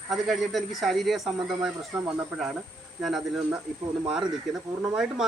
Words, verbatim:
അത് കഴിഞ്ഞിട്ട് എനിക്ക് ശാരീരിക സംബന്ധമായ പ്രശ്നം വന്നപ്പോഴാണ് ഞാൻ അതിൽ നിന്ന് ഇപ്പോൾ ഒന്ന് മാറി നിൽക്കുന്നത്. പൂർണ്ണമായിട്ട്